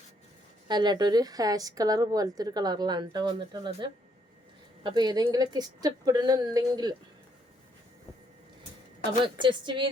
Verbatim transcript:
അല്ലാട്ടൊരു hash colour പോലത്തെ ഒരു കളറിലാണ് കേട്ടോ വന്നിട്ടുള്ളത്. അപ്പോൾ ഏതെങ്കിലുമൊക്കെ ഇഷ്ടപ്പെടണമെന്നുണ്ടെങ്കിൽ അപ്പോൾ ചെസ്റ്റ് വീതി